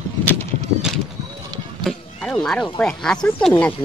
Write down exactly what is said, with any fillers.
અરે મારું કોઈ હાસું કેમ નથી?